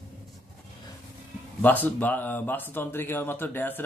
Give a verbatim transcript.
বাস্তুতন্ত্রে কেবলমাত্র ড্যাশ